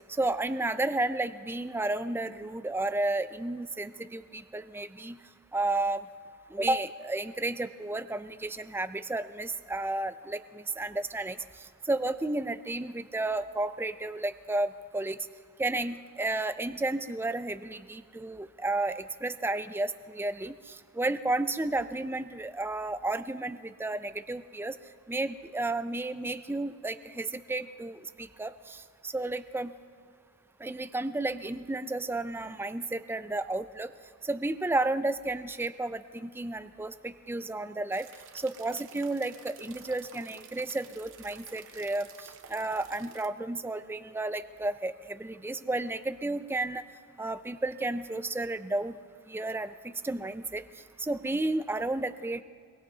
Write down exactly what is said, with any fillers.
So on the other hand, like being around a rude or a insensitive people may be uh, may encourage a poor communication habits or mis uh, like misunderstandings. So working in a team with a cooperative like uh, colleagues can en- uh, enhance your ability to uh, express the ideas clearly, while constant agreement uh, argument with the negative peers may uh, may make you like hesitate to speak up. So like um, when we come to like influences on uh, mindset and uh, outlook, so people around us can shape our thinking and perspectives on the life. So positive like uh, individuals can encourage a growth mindset uh, uh, and problem solving uh, like uh, he- abilities, while negative can uh, people can foster a doubt, fear and fixed mindset. So being around a creative